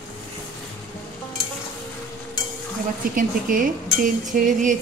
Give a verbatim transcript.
এবার চিকেন থেকে তেল ছেড়ে দিয়ে